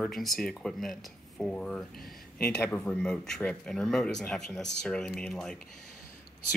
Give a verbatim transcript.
emergency equipment for any type of remote trip. And remote doesn't have to necessarily mean like